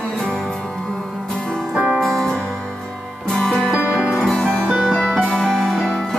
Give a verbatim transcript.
(no speech)